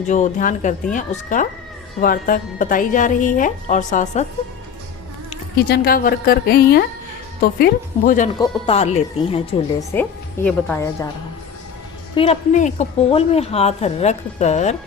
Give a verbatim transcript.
जो ध्यान करती हैं उसका वार्ता बताई जा रही है और साथ साथ किचन का वर्क कर रही हैं, तो फिर भोजन को उतार लेती हैं चूल्हे से, ये बताया जा रहा है। फिर अपने कपोल में हाथ रख कर